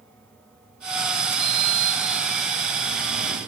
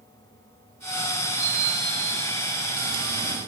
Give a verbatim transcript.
(no speech)